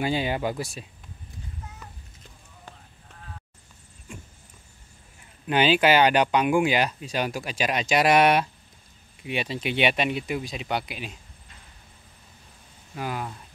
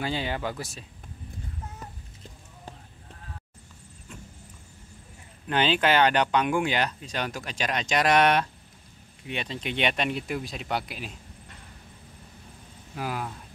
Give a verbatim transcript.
bunganya ya, bagus sih. Nah ini kayak ada panggung ya, bisa untuk acara-acara, kegiatan-kegiatan gitu bisa dipakai nih. Nah